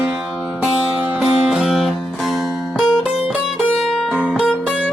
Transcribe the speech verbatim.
(no speech)